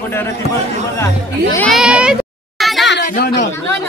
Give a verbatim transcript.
Saudara tiba-tiba lah. No, no, no, no.